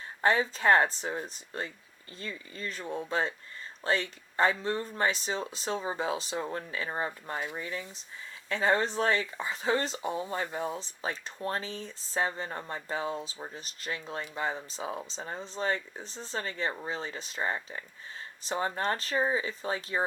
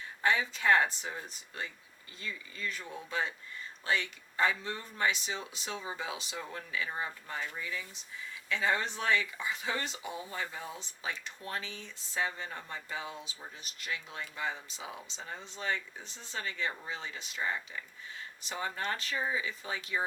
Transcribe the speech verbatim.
I have cats, so it's, like, u- usual, but, like, I moved my sil- silver bell so it wouldn't interrupt my readings, and I was like, are those all my bells? Like, twenty-seven of my bells were just jingling by themselves, and I was like, this is gonna get really distracting. So I'm not sure if, like, you're